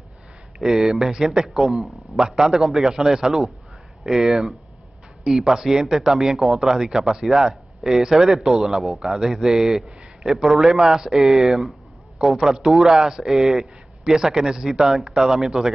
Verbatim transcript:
eh, envejecientes con bastantes complicaciones de salud eh, y pacientes también con otras discapacidades. Eh, se ve de todo en la boca, desde eh, problemas eh, con fracturas, eh, piezas que necesitan tratamientos de